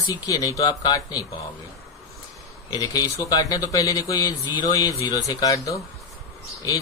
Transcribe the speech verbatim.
सीखिए, नहीं तो आप काट नहीं पाओगे। ये देखिए, इसको काटना है तो पहले देखो ये जीरो ये जीरो से काट दो, ये